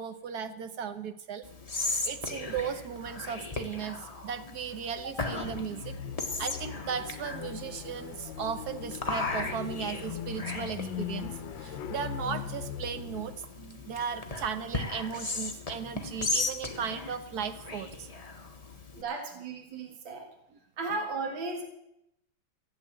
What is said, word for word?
Powerful as the sound itself. It's in those moments of stillness that we really feel the music. I think that's why musicians often describe performing as a spiritual experience. They are not just playing notes, they are channeling emotions, energy, even a kind of life force. That's beautifully said. I have always